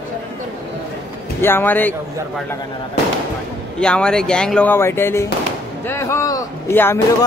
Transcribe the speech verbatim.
ये हमारे ये हमारे गैंग लोग बैठे, जय हो। ये आमिर